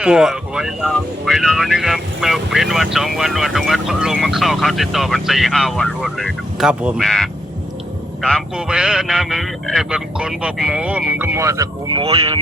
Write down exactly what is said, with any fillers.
ปวดหวยเราหวยเรานี่ก็เว้นวันสองวันวันสองวันลงมันเข้าเขาติดต่อมันสี่ห้าวันรวดเลยครับผมนะตามกูไปเออนะมึงไอ้บางคนบอกโม้มึงก็มัวแต่กูโม้อยู่